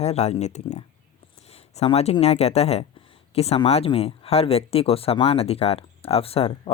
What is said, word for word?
है राजनीतिक न्याय। सामाजिक न्याय कहता है कि समाज में हर व्यक्ति को समान अधिकार, अवसर और